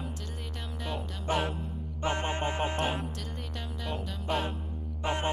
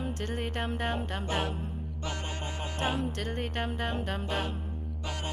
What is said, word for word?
diddly dum dum dum dum, dum diddly dum dum dum dum.